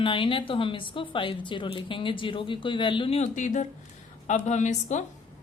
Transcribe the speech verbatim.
Nine है तो हम इसको फाइव जीरो लिखेंगे, जीरो की कोई वैल्यू नहीं होती इधर। अब हम इसको